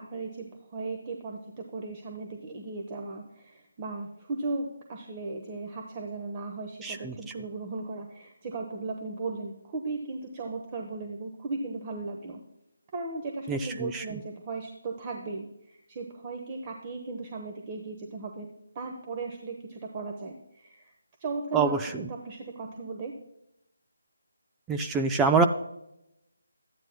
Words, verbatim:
আপনার এই যে ভয়কে পরাজিত করে সামনের দিকে এগিয়ে যাওয়া বা সুযোগ আসলে যে হাতছাড়া যেন না হয় সে নিশ্চয়ই, নিশ্চয়ই। পদক্ষেপগুলো গ্রহণ করা, যে গল্পগুলো আপনি বললেন খুবই কিন্তু চমৎকার বললেন এবং খুবই কিন্তু ভালো লাগলো। কারণ যেটা আসলে আপনি নিশ্চয়ই, বলছিলেন নিশ্চয়ই। যে ভয় স তো থাকবেই। সেই ভয়কে কাটিয়েই কিন্তু সামনের দিকে এগিয়ে যেতে হবে। তারপরে আসলে কিছুটা করা যায়। চমৎকার লাগলো অবশ্যই। কিন্তু আপনার সাথে কথা বলে। নিশ্চয়ই, নিশ্চয়ই। আমারও